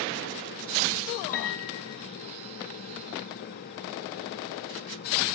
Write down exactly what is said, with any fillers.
(no speech)